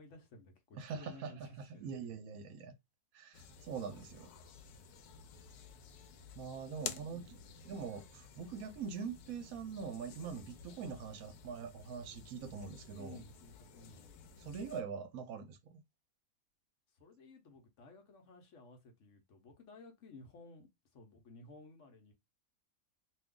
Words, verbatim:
い出したんだ結構いやいやいやいやいや、そうなんですよ。まあでもこのでも僕逆に順平さんの、まあ、今のビットコインの話は、まあ、お話聞いたと思うんですけど、うん、それ以外は何かあるんですか？それで言うと僕大学の話合わせて言うと、僕大学日本そう僕日本生まれに